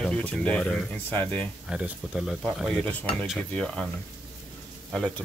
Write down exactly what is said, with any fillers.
Dump the water. In, inside there. I just put a lot. But you just want to give your um, a little